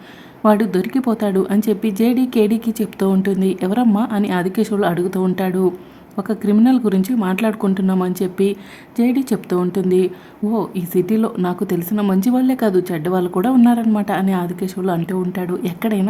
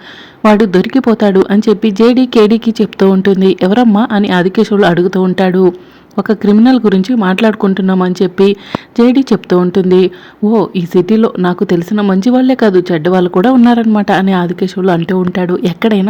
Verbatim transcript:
వాడు దొరికిపోతాడు అని చెప్పి జేడీ కేడీకి చెప్తూ ఉంటుంది. ఎవరమ్మా అని ఆదికేశవులు అడుగుతూ ఉంటాడు. ఒక క్రిమినల్ గురించి మాట్లాడుకుంటున్నామని చెప్పి జేడీ చెప్తూ ఉంటుంది. ఓ ఈ సిటీలో నాకు తెలిసిన మంచి వాళ్ళే కాదు చెడ్డ వాళ్ళు కూడా ఉన్నారనమాట అని ఆదికేశవులు అంటూ ఉంటాడు. ఎక్కడైనా